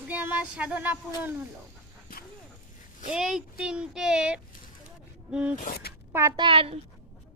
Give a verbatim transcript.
আজকে আমার সাধনা পূরণ হলো। এই তিনটে পাতার